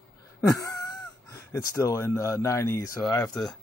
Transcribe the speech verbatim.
It's still in uh, nine E, so I have to